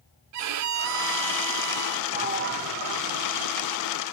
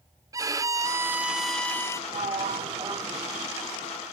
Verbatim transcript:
(no speech)